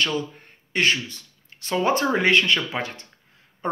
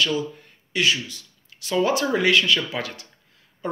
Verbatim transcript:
financial issues. So what's a relationship budget?